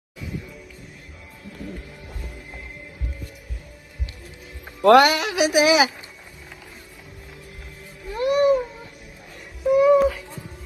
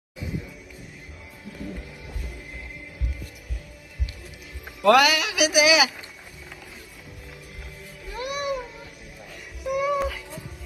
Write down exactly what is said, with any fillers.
Ôi bên đây